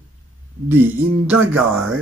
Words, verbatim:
di indagare